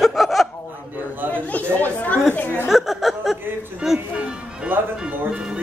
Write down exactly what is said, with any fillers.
eleven gave to me eleven lords of